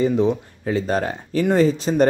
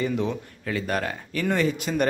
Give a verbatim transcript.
ಎಂದು ಹೇಳಿದ್ದಾರೆ. ಇನ್ನು ಹೆಚ್ಚೆಂದರೆ